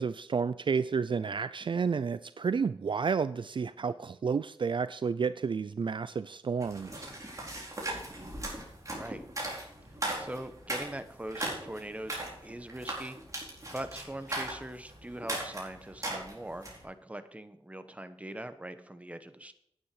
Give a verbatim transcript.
of storm chasers in action, and it's pretty wild to see how close they actually get to these massive storms. Right. So getting that close to tornadoes is risky, but storm chasers do help scientists learn more by collecting real-time data right from the edge of the